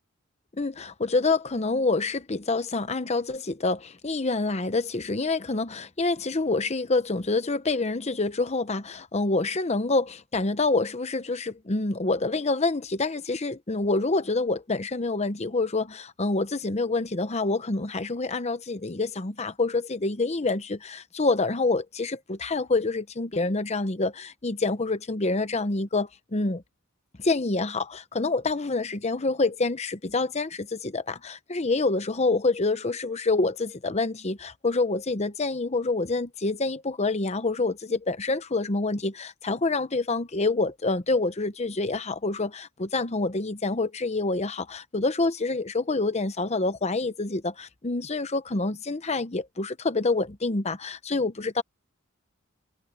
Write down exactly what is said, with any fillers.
嗯，我觉得可能我是比较想按照自己的意愿来的，其实因为可能因为其实我是一个总觉得就是被别人拒绝之后吧，嗯、我是能够感觉到我是不是就是嗯我的那个问题，但是其实嗯我如果觉得我本身没有问题，或者说嗯我自己没有问题的话，我可能还是会按照自己的一个想法或者说自己的一个意愿去做的，然后我其实不太会就是听别人的这样的一个意见，或者说听别人的这样的一个嗯。建议也好，可能我大部分的时间是会坚持，比较坚持自己的吧。但是也有的时候，我会觉得说，是不是我自己的问题，或者说我自己的建议，或者说我建提的建议不合理啊，或者说我自己本身出了什么问题，才会让对方给我呃对我就是拒绝也好，或者说不赞同我的意见或者质疑我也好，有的时候其实也是会有点小小的怀疑自己的，嗯，所以说可能心态也不是特别的稳定吧，所以我不知道。